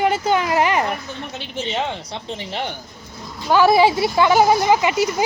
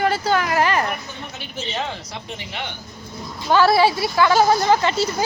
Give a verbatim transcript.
எடுத்து வாங்கல கட்டிட்டு போறியா? சாப்பிட்டு வரீங்களா? வார காய்ச்சி கடலை கொஞ்சமா கட்டிட்டு போய்